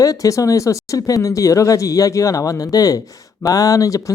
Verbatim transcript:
대선에서 실패했는지 여러 가지 이야기가 나왔는데 많은 이제 분